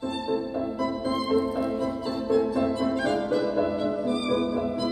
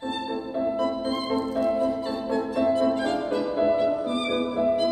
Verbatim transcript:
(no speech)